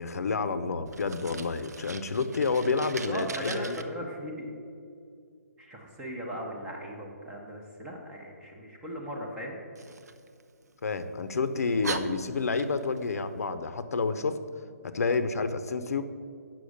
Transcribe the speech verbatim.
يخليه على الله بجد والله. انشيلوتي هو بيلعب اه ازاي؟ ما ده اللي انا بكلمك فيه، الشخصيه بقى واللعيبه والكلام ده. بس لا يعني مش, مش كل مره، فاهم. فاهم. انشيلوتي يعني بيسيب اللعيبه توجه على بعض، حتى لو شفت هتلاقي مش عارف اسينسيو